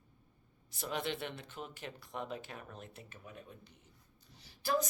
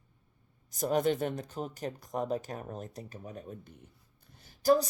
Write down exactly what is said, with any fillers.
So other than the Cool Kid Club, I can't really think of what it would be. Don't